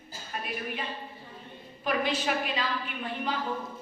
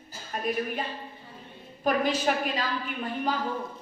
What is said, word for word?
Hallelujah. परमेश्वर के नाम की महिमा हो।